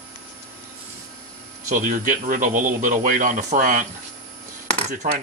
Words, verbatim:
so that you're getting rid of a little bit of weight on the front. If you're trying